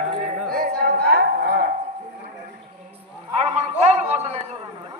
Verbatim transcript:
ఆడ మన కోలు కోసం